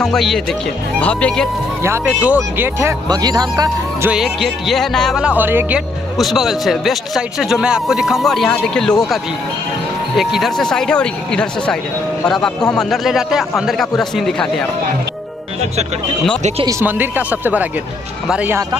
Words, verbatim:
ये देखिए भव्य गेट, यहाँ पे दो गेट है बगी धाम का, जो एक गेट ये है नया वाला और एक गेट उस बगल से वेस्ट साइड से जो मैं आपको दिखाऊंगा। और यहाँ देखिए लोगों का भी एक इधर से साइड है और इधर से साइड है। और अब आपको हम अंदर ले जाते हैं, अंदर का पूरा सीन दिखाते हैं आपको। देखिए इस मंदिर का सबसे बड़ा गेट हमारे यहाँ का